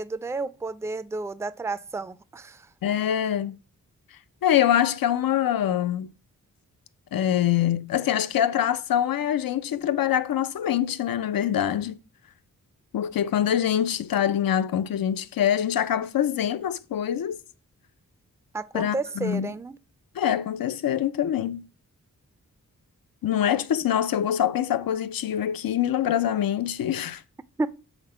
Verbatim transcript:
né? O poder do, da atração. É, é, eu acho que é uma. É, assim, acho que a atração é a gente trabalhar com a nossa mente, né? Na verdade. Porque quando a gente tá alinhado com o que a gente quer, a gente acaba fazendo as coisas para Acontecerem, né? acontecerem também. Não é tipo assim, nossa, eu vou só pensar positivo aqui, milagrosamente